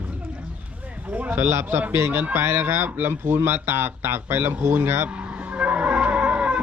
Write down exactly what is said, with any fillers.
สลับสับเปลี่ยนกันไปนะครับลำพูนมาตากตากไปลำพูนครับ